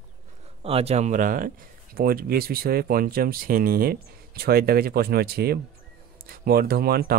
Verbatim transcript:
আজ আমরা পরিবেশ বিষয়ে পঞ্চম শ্রেণীর ছয়ের দাগে যে প্রশ্ন আছে, বর্ধমান